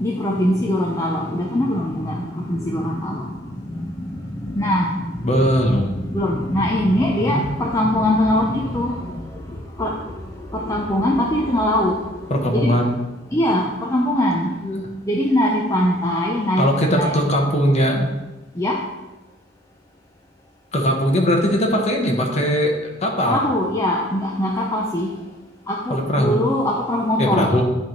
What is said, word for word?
di Provinsi Gorontalo. Udah pernah belum dengar Provinsi Gorontalo? Nah, belum. Belum. Nah ini dia perkampungan tengah laut gitu. Per, perkampungan tapi di tengah laut. Perkampungan. Jadi, iya, perkampungan. Hmm. Jadi dari pantai. Kalau kita ke, ke kampungnya. Ya. Ke kampungnya berarti kita pakai ini, pakai kapal. Perahu, ya, nggak nggak kapal sih. Aku dulu aku perahu motor. Ya, perahu.